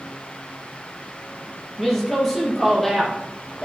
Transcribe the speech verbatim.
Missus Kosu called out,